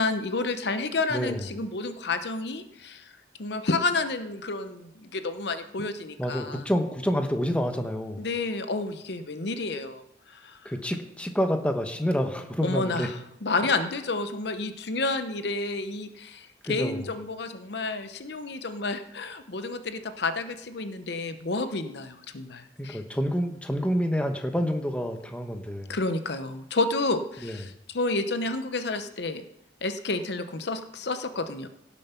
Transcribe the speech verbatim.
이거를 잘 해결하는 네. 지금 모든 과정이 정말 화가 나는 그런 게 너무 많이 맞아요. 보여지니까. 국정 국정감사 때 오지도 않았잖아요. 네. 어우 이게 웬일이에요. 그 치 치과 갔다가 쉬느라고 못 어머나. 온다는데. 말이 안 되죠. 정말 이 중요한 일에 이 개인 그죠. 정보가 정말 신용이 정말 모든 것들이 다 바닥을 치고 있는데 뭐 하고 있나요 정말. 그러니까요. 전 국 전 국민의 한 절반 정도가 당한 건데. 그러니까요. 저도 네. 저 예전에 한국에 살았을 때 SK텔레콤 썼 썼었거든요.